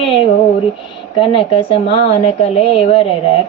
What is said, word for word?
ओरी कनक समान कलेवर